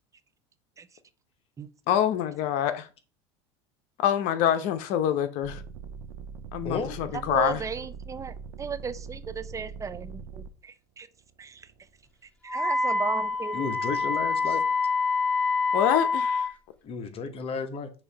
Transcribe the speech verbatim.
Oh my God. Oh my gosh, I'm full of liquor. I'm about to fucking cry. They look asleep at the same thing. I got some bomb kids. You was drinking last night? What? You was drinking last night?